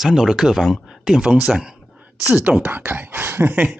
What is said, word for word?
三楼的客房电风扇自动打开，